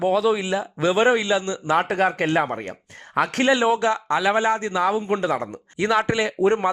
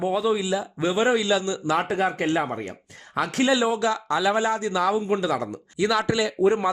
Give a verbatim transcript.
ബോധമില്ല, വിവരമില്ല എന്ന് നാട്ടുകാർക്കെല്ലാം അറിയാം. അഖില ലോക അലവലാതി നാവും കൊണ്ട് നടന്നു. ഈ നാട്ടിലെ ഒരു